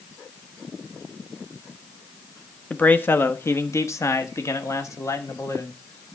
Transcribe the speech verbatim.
The brave fellow, heaving deep sighs, began at last to lighten the balloon.